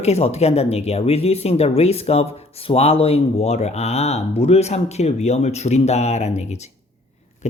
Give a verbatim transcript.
이렇게 해서 어떻게 한다는 얘기야? Reducing the risk of swallowing water. 아, 물을 삼킬 위험을 줄인다라는 얘기지. 그